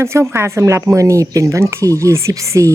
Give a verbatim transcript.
ท่านผู้ชมค่ะสำหรับมื้อนี้เป็นวันที่ยี่สิบสี่